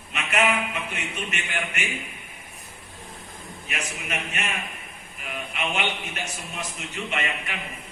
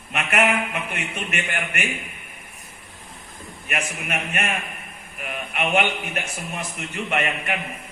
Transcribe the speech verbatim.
Maka waktu itu D P R D ya sebenarnya eh, awal tidak semua setuju. Bayangkan